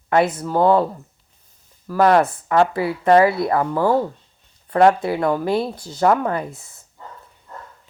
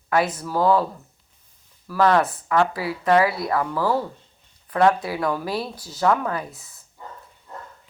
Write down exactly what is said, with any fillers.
a esmola, mas apertar-lhe a mão, fraternalmente, jamais.